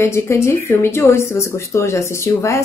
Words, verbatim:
A dica de filme de hoje, se você gostou, já assistiu, vai